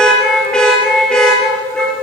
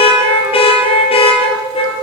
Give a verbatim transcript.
(no speech)